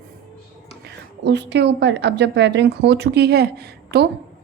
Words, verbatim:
उसके ऊपर अब जब वेदरिंग हो चुकी है तो